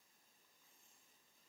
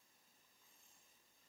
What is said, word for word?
(no speech)